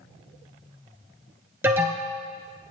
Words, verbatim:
(no speech)